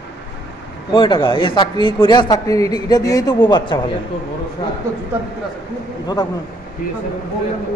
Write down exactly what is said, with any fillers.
কয় টাকা এই চাকরি করিয়া চাকরি এটা দিয়েই তো বউ বাচ্চা ভালো জুতার ভিতরে আছে জুতা